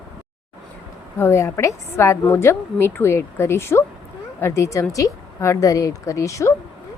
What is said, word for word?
હવે આપણે સ્વાદ મુજબ મીઠું એડ કરીશું, અડધી ચમચી હળદર એડ કરીશું